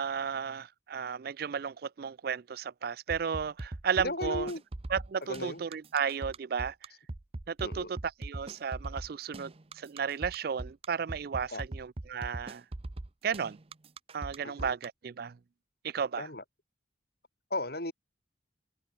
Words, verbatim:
ah, ah, medyo malungkot mong kwento sa past. Pero Hindi, alam okey lang ko yun. at Matagal na yun. natututo rin tayo, 'di ba? Mm. Natututo tayo sa mga susunod sa na relasyon para Ah. maiwasan yung mga gano'n, mga gano'ng Mm. bagay, 'di ba? Ikaw ba? Tama. Oo, nani